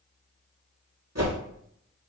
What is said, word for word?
(no speech)